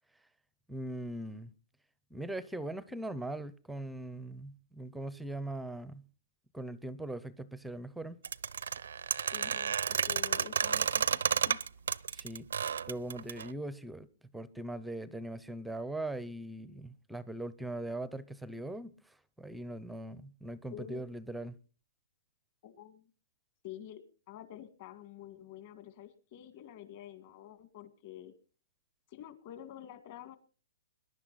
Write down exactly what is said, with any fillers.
Mm, mira, es que bueno, es que es normal con, con ¿cómo se llama? Con el tiempo los efectos especiales mejoran. Sí, porque usaban mucha gente. Sí, pero como te digo, es igual, por temas de, de animación de agua y la, la última de Avatar que salió, pf, ahí no, no, no hay competidor Uh, literal. oh, sí, Avatar estaba muy buena, pero ¿sabes qué? Yo la vería de nuevo porque sí me acuerdo la trama,